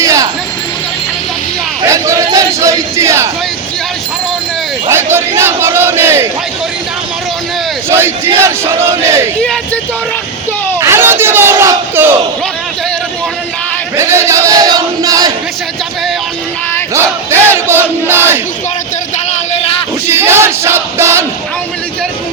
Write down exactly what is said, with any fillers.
শহীদ জিয়া শহীদ জিয়ার স্মরণে ভয় করি না মরণে ভয় করি না মরণে শহীদ জিয়ার স্মরণে দিয়েছি তো রক্ত আরো দেব রক্ত রক্তের বন্যায় ভেসে যাবে অন্যায় ভেসে যাবে অন্যায় রক্তের বন্যায়